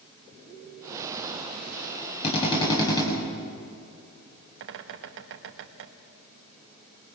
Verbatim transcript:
(no speech)